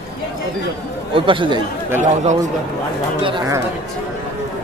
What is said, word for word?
ওই পাশে যাই। হ্যাঁ